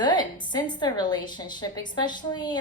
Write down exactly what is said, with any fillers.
good since the relationship, especially